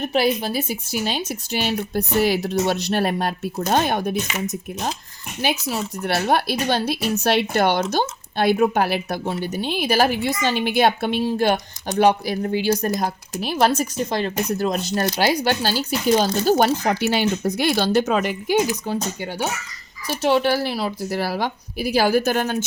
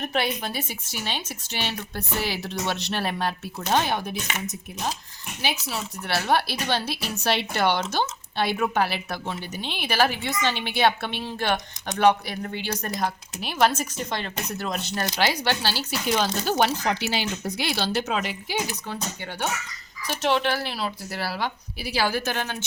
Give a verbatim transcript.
Price ಬಂದು sixty nine sixty nine rupees ಇದ್ರದ್ದು original M R P ಕೂಡ, ಯಾವುದೇ ಡಿಸ್ಕೌಂಟ್ ಸಿಕ್ಕಿಲ್ಲ. ನೆಕ್ಸ್ಟ್ ನೋಡ್ತಿದ್ದೀರಲ್ವಾ, ಇದು ಬಂದು ಇನ್ಸೈಟ್ ಅವ್ರದ್ದು ಐಬ್ರೋ ಪ್ಯಾಲೆಟ್ ತಗೊಂಡಿದ್ದೀನಿ. ಇದೆಲ್ಲ ರಿವ್ಯೂಸ್ ನಾನು ನಿಮಗೆ ಅಪ್ಕಮಿಂಗ್ ವ್ಲಾಗ್ ಅಂದರೆ ವೀಡಿಯೋಸಲ್ಲಿ ಹಾಕ್ತೀನಿ. ಒನ್ ಸಿಕ್ಸ್ಟಿ ಫೈವ್ ರುಪೀಸ್ ಇದ್ರ ಒರಿಜಿನಲ್ ಪ್ರೈಸ್, ಬಟ್ ನನಗೆ ಸಿಕ್ಕಿರುವಂಥದ್ದು ಒನ್ ಫಾರ್ಟಿ ನೈನ್ ರುಪೀಸ್ಗೆ ಇದೊಂದೇ ಪ್ರಾಡಕ್ಟ್ಗೆ ಡಿಸ್ಕೌಂಟ್ ಸಿಕ್ಕಿರೋದು. ಸೊ ಟೋಟಲ್ ನೀವು ನೋಡ್ತಿದ್ದೀರಲ್ವಾ, ಇದಕ್ಕೆ ಯಾವುದೇ ಥರ ನಾನು